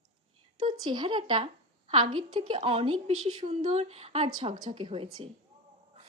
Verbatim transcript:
তো চেহারাটা আগের থেকে অনেক বেশি সুন্দর আর ঝকঝকে হয়েছে।